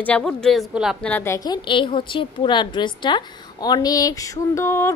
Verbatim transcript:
যাব ড্রেসগুলো আপনারা দেখেন, এই হচ্ছে পুরা ড্রেসটা অনেক সুন্দর